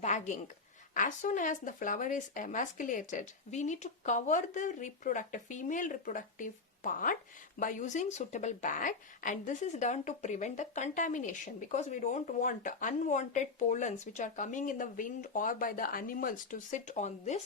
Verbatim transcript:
bagging. As soon as the flower is emasculated, we need to cover the reproductive, female reproductive part by using suitable bag, and this is done to prevent the contamination, because we don't want unwanted pollens which are coming in the wind or by the animals to sit on this